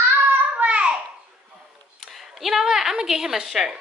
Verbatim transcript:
You know what? I'm gonna get him a shirt.